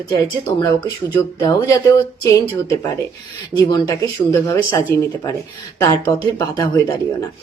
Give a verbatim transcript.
চাইছে তোমরা ওকে সুযোগ দাও যাতে ও চেঞ্জ হতে পারে, জীবনটাকে সুন্দরভাবে সাজিয়ে নিতে পারে, তার পথে বাধা হয়ে দাঁড়িও না।